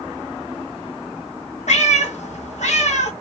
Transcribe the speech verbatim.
(no speech)